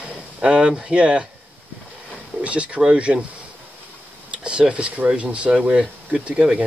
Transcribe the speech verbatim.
Um, yeah, it was just corrosion, surface corrosion, so we're good to go again.